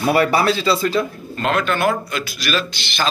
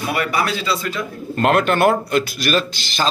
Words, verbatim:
আমার ভাই বামে যেটা আছে ওইটা বামেরটা নট যেটা